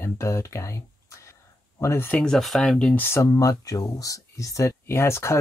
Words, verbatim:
and Bird Game. One of the things I've found in some modules is that it has code